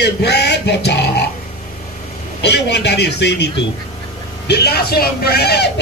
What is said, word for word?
bread butter. Only one daddy is saying it too. The last one bread.